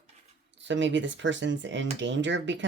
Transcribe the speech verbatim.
So maybe this person's in danger of becoming